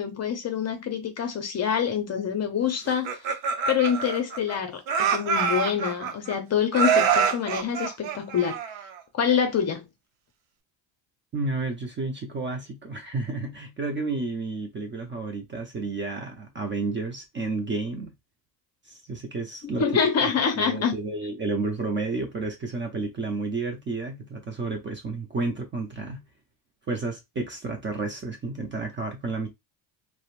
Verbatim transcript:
puede ser una crítica social, entonces me gusta, pero Interestelar es muy buena, o sea, todo el concepto que maneja es espectacular. ¿Cuál es la tuya? Mm, A ver, yo soy un chico básico. Creo que mi, mi película favorita sería Avengers Endgame. Yo sé que es lo típico que quiere decir el, el hombre promedio, pero es que es una película muy divertida que trata sobre pues un encuentro contra fuerzas extraterrestres que intentan acabar con la